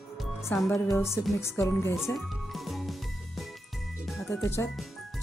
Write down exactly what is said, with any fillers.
सांबार व्यवस्थित मिक्स करून घ्यायचं आहे. आता त्याच्यात